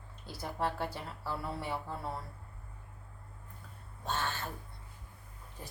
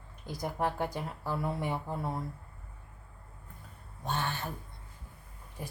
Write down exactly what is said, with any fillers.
อีกสักพักก็จะเอาน้องแมวเข้านอนว้าว